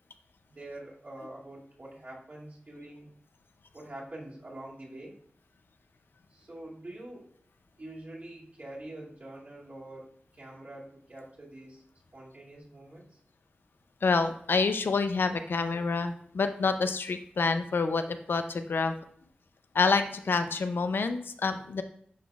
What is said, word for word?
there uh, about what happens during what happens along the way. So, do you usually carry a journal or camera to capture these spontaneous moments? Well, I usually have a camera, but not a strict plan for what I photograph. I like to capture moments um, that